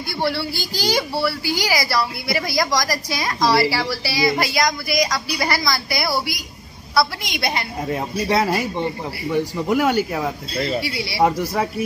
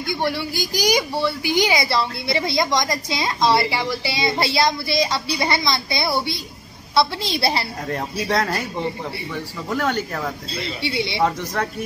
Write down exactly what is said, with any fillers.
कि बोलूंगी कि बोलती ही रह जाऊंगी। मेरे भैया बहुत अच्छे हैं और क्या बोलते हैं, भैया मुझे अपनी बहन मानते हैं, वो भी अपनी बहन। अरे अपनी बहन है, इसमें बोलने वाली क्या बात है। और दूसरा की